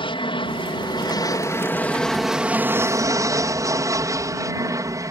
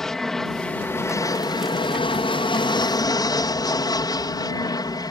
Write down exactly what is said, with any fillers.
(no speech)